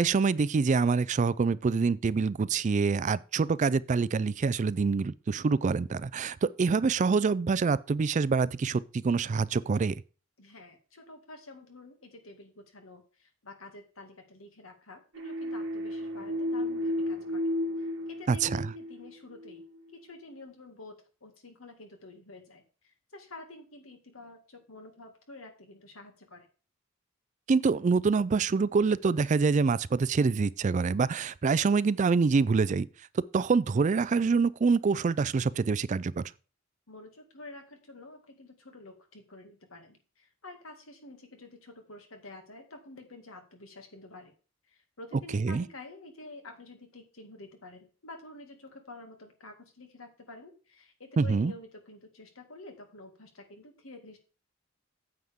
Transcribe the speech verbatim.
এ সময় দেখি যে আমার এক সহকর্মী প্রতিদিন টেবিল গুছিয়ে আর ছোট কাজের তালিকা লিখে আসলে দিনগুলো তো শুরু করেন তারা। তো এভাবে সহজ অভ্যাস আর আত্মবিশ্বাস বাড়াতে কি সত্যি কোনো সাহায্য করে? হ্যাঁ, ছোট অভ্যাস যেমন ধরুন এই যে টেবিল গোছানো বা কাজের তালিকাটা লিখে রাখা, এগুলো কিন্তু আত্মবিশ্বাস বাড়াতে দারুণভাবে কাজ করে। এতে আচ্ছা। দেখবেন যে দিনের শুরুতেই কিছু এই যে নিয়ন্ত্রণ বোধ ও শৃঙ্খলা কিন্তু তৈরি হয়ে যায়, যা সারাদিন কিন্তু ইতিবাচক মনোভাব ধরে রাখতে কিন্তু সাহায্য করে। কিন্তু নতুন অভ্যাস শুরু করলে তো দেখা যায় যে মাঝপথে ছেড়ে দিতে ইচ্ছা করে বা প্রায় সময় কিন্তু আমি নিজেই ভুলে যাই। তো তখন ধরে রাখার জন্য কোন কৌশলটা আসলে সবচাইতে বেশি কার্যকর? মনোযোগ ধরে রাখার জন্য আপনি কিন্তু ছোট লক্ষ্য ঠিক করে নিতে পারেন। আর কাজ শেষে নিজেকে যদি ছোট পুরস্কার দেওয়া যায়, তখন দেখবেন যে আত্মবিশ্বাস কিন্তু বাড়ে। ওকে। প্রতিদিনের তালিকায় এই যে আপনি যদি টিক চিহ্ন দিতে পারেন বা ধরুন নিজের চোখে পড়ার মতো কাগজ লিখে রাখতে পারেন, এতে হু, করে হু। নিয়মিত কিন্তু চেষ্টা করলে তখন অভ্যাসটা কিন্তু ধীরে ধীরে